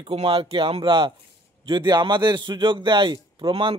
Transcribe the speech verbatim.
কুমারকে আমরা যদি আমাদের সুযোগ দেয় প্রমাণ